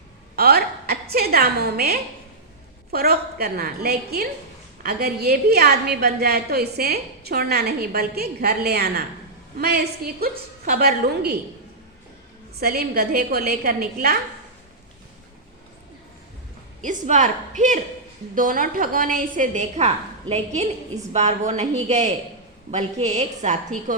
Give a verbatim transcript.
और अच्छे दामों में फरोख्त करना। लेकिन अगर ये भी आदमी बन जाए तो इसे छोड़ना नहीं बल्कि घर ले आना, मैं इसकी कुछ खबर लूँगी। सलीम गधे को लेकर निकला। इस बार फिर दोनों ठगों ने इसे देखा, लेकिन इस बार वो नहीं गए बल्कि एक साथी को